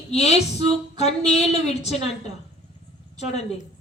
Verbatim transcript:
యేసు కన్నీళ్లు విడిచెనంట. చూడండి,